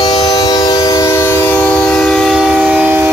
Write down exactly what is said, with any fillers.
(no speech)